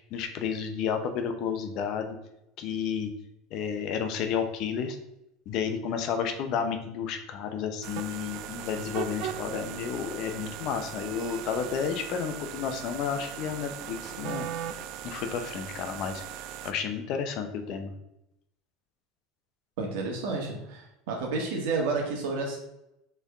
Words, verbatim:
nos presos de alta periculosidade, que é, eram serial killers. Daí ele começava a estudar a mente dos caras, assim, vai desenvolvendo a história. Eu, é muito massa. Eu tava até esperando a continuação, mas acho que a Netflix não, não foi pra frente, cara. Mas eu achei muito interessante o tema. Foi interessante. Mas que eu pesquisei agora aqui sobre essa.